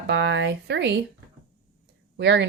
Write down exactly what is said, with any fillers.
by three, we are going